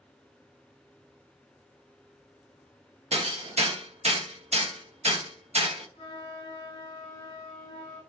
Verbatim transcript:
(no speech)